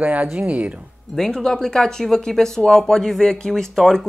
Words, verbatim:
ganhar dinheiro. Dentro do aplicativo aqui, pessoal, pode ver aqui o histórico